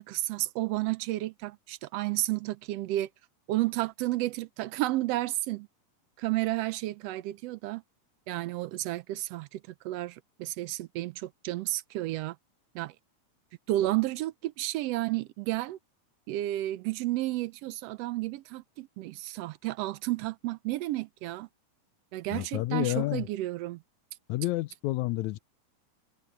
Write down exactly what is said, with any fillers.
kısas. O bana çeyrek takmıştı, aynısını takayım diye. Onun taktığını getirip takan mı dersin? Kamera her şeyi kaydediyor da. Yani o özellikle sahte takılar meselesi benim çok canımı sıkıyor ya. Ya dolandırıcılık gibi bir şey yani. Gel, e, gücün neye yetiyorsa adam gibi tak git. Ne- Sahte altın takmak ne demek ya? Ya Ya tabii gerçekten şoka ya. giriyorum. Tabii açık dolandırıcı.